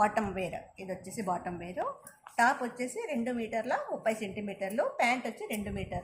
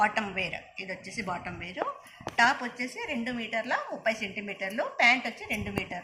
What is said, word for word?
Bottom wear, ఇది వచ్చేసి bottom వేరు. టాప్ వచ్చేసి రెండు మీటర్ల ముప్పై సెంటీమీటర్లు, ప్యాంట్ వచ్చి రెండు మీటర్లు.